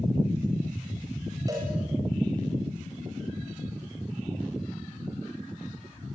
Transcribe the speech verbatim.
(no speech)